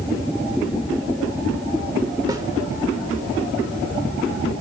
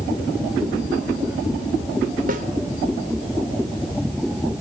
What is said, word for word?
(no speech)